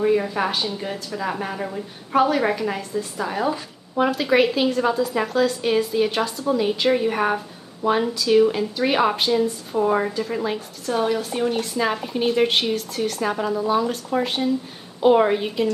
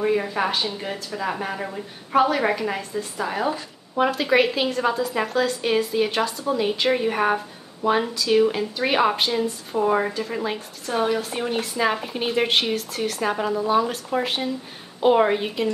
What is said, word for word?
or fashion goods for that matter would probably recognize this style. One of the great things about this necklace is the adjustable nature. You have one, two, and three options for different lengths. So you'll see when you snap, you can either choose to snap it on the longest portion, or you can